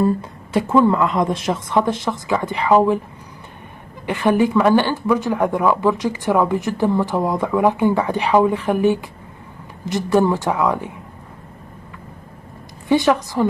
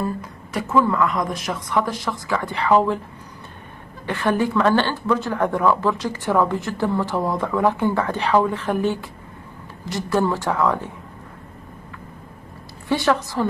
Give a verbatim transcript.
تكون مع هذا الشخص. هذا الشخص قاعد يحاول يخليك، مع ان انت برج العذراء برجك ترابي جدا متواضع، ولكن قاعد يحاول يخليك جدا متعالي. في شخص هنا